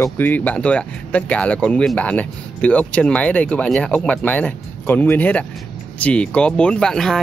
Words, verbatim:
cho quý vị bạn tôi ạ. Tất cả là còn nguyên bản này, từ ốc chân máy đây các bạn nhé, ốc mặt máy này còn nguyên hết ạ. Chỉ có bốn vạn hai